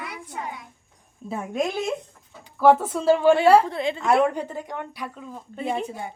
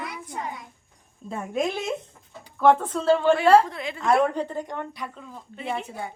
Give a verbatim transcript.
দেখ দেখলি কত সুন্দর বললো, আর ওর ভেতরে কেমন ঠাকুর আছে দেখ।